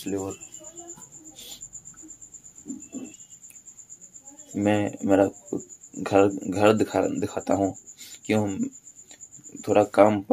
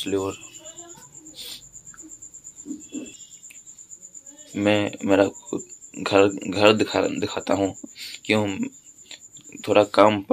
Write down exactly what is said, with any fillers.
liver मैं मेरा घर घर दिखा दिखाता हूँ क्यों थोड़ा काम